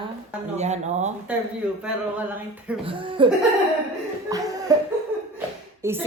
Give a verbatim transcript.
Ano? Ayan, oh. Interview, pero walang interview.